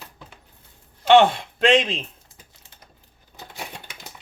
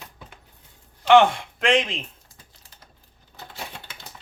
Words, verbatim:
Oh, baby.